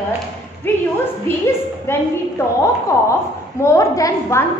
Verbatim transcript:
We use these when we talk of more than one